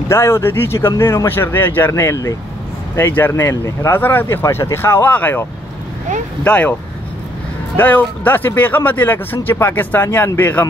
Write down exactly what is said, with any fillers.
دا یو د دې چې کوم دی نو مشر دی جرنیل دی دی جرنیل دی راځه راځه خواشه دی ښه واغه یو دا یو دا یو داسې بېغمه دی لکه څنګه چې پاکستانیان بېغمه